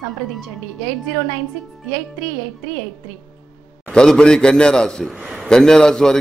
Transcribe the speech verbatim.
సంప్రదించండి eight zero nine six eight three eight three eight three. తదుపరి కన్యా రాశి. కన్యా రాశి వారికి